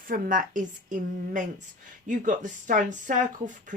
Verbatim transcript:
from that is immense. You've got the stone circle for